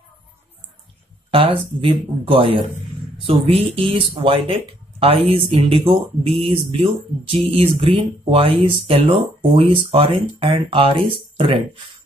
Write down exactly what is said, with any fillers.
as VibGoyer. So V is violet, I is indigo, B is blue, G is green, Y is yellow, O is orange, and R is red.